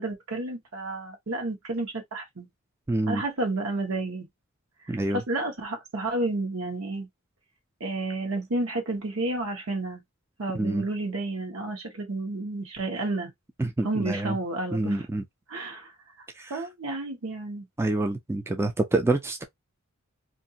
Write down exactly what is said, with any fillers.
قادرة أتكلم، فلأ نتكلم chat أحسن، على إمم. حسب بقى مزاجي. بس أيوه. لأ صح صحابي يعني إيه، آآ لامسين الحتّة دي فيّا وعارفينها، إمم. فبيقولوا لي دايمًا آه شكلِك م مش رايقة لنا، هُم أيوه. بيفهموا بقى على طول. إمم، إمم. فيعني عادي يعني. أيوه الاتنين كده. طَب تقدري تست